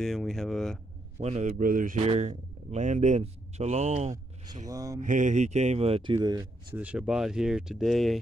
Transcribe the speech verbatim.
And we have a one of the brothers here, Landon. Shalom. Shalom. He came uh, to the to the Shabbat here today.